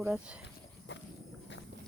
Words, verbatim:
আছে।